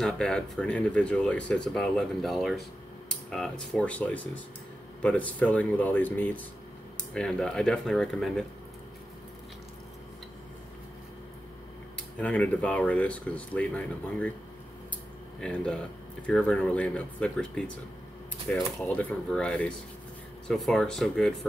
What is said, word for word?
Not bad for an individual. Like I said, it's about eleven dollars. Uh, it's four slices, but it's filling with all these meats, and uh, I definitely recommend it. And I'm going to devour this because it's late night and I'm hungry. And uh, if you're ever in Orlando, Flipper's Pizza. They have all different varieties. So far, so good for